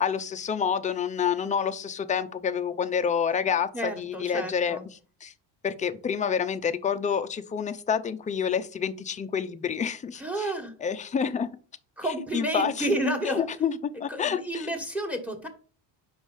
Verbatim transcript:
allo stesso modo non non ho lo stesso tempo che avevo quando ero ragazza di Certo, di leggere certo. perché prima veramente ricordo ci fu un'estate in cui io lessi venticinque libri. E Complimenti! infatti Proprio ecco, immersione tota